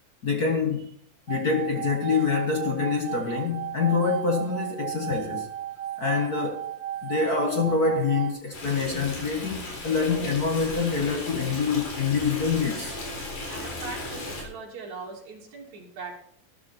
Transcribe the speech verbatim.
They can detect exactly where the student is struggling and provide personalized exercises. And uh, they also provide hints, explanation, creating a learning environment tailored to indi- individual needs. In fact, this technology allows instant feedback